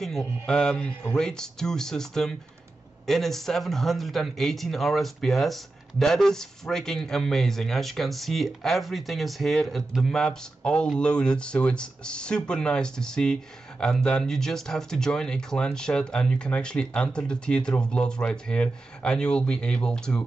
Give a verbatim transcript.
um, RAID two system in a seven hundred eighteen R S P S. That is freaking amazing. As you can see, everything is here, the maps all loaded, so it's super nice to see. And then you just have to join a clan chat and you can actually enter the Theater of Blood right here, and you will be able to